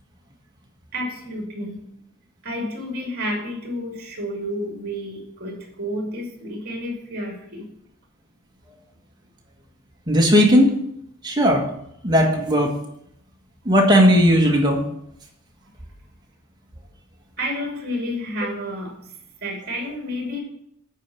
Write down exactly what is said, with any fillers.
Absolutely. I too be happy to show you we could go this weekend if you are free. This weekend? Sure, that could work. What time do you usually go? I don't really have a set time, maybe